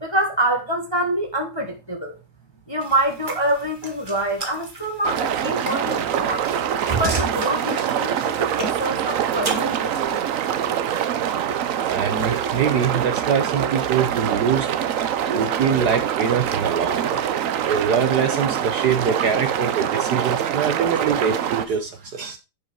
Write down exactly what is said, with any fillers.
because outcomes can be unpredictable. You might do everything right and still not achieve what you promised, but And maybe that's why some people who lose will feel like winners in the long run. They learn lessons that shape their character, their decisions, and ultimately their future success.